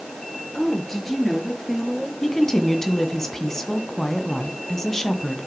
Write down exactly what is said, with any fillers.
Oh, did you know that family? He continued to live his peaceful, quiet life as a shepherd.